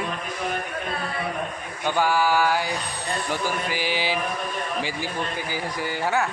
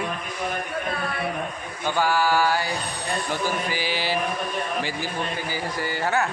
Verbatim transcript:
Bye bye. নতুন friend Medinipur থেকে এসেছে, হ্যাঁ না?